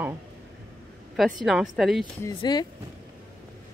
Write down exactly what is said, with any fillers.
Facile à installer, utiliser.